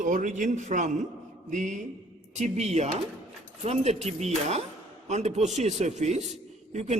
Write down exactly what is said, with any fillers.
origin from the tibia, from the tibia on the posterior surface, you can